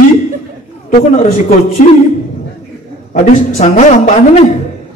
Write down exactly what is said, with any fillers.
toko na resiko ci adis sanggal lampaan nih